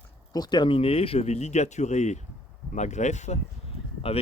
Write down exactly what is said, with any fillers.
Pour terminer, je vais ligaturer ma greffe